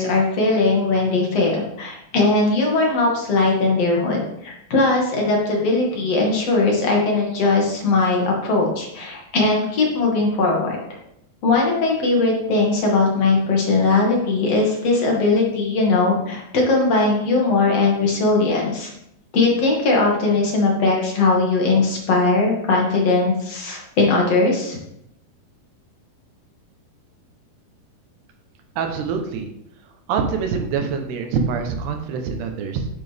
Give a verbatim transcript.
are feeling when they fail, and humor helps lighten their mood. Plus, adaptability ensures I can adjust my approach and keep moving forward. One of my favorite things about my personality is this ability, you know, to combine humor and resilience. Do you think your optimism affects how you inspire confidence in others? Absolutely. Optimism definitely inspires confidence in others.